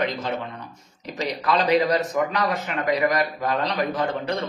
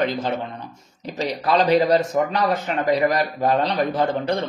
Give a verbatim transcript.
வழிபாடு பண்ணணும். இப்போ காலபைரவர், ஸ்வர்ணாவர்ஷண பைரவர் இவாளெல்லாம் வழிபாடு பண்ணுறது